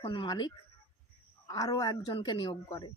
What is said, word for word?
তখন মালিক আরও একজনকে নিয়োগ করে।